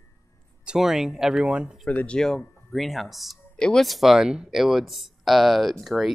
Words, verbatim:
touring everyone for the Geo Greenhouse. It was fun. It was uh, great.